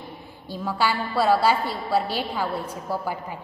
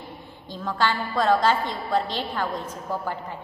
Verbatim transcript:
એ મકાન ઉપર અગાસી ઉપર બેઠા હોય છે પોપટભાઈ.